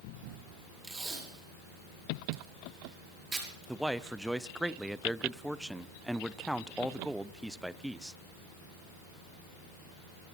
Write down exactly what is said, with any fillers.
The wife rejoiced greatly at their good fortune, and would count all the gold piece by piece.